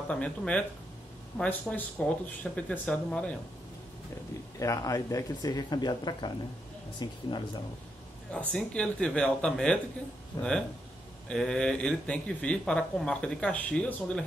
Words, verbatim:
tratamento médico, mas com a escolta do sistema penitenciário do Maranhão. É, a ideia é que ele seja recambiado para cá, né? Assim que finalizar o... Assim que ele tiver alta médica, uhum. né? É, ele tem que vir para a comarca de Caxias, onde ele